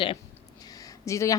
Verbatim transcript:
है जी। तो यहाँ